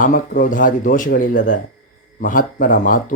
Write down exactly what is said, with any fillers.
ಕಾಮಕ್ರೋಧಾದಿ ದೋಷಗಳಿಲ್ಲದ ಮಹಾತ್ಮರ ಮಾತು